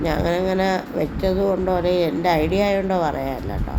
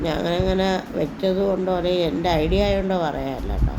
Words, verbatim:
ഞാൻ അങ്ങനെ വെച്ചത് കൊണ്ടോ അല്ലെങ്കിൽ എൻ്റെ ഐഡിയ ആയതുകൊണ്ടോ പറയാമല്ല കേട്ടോ.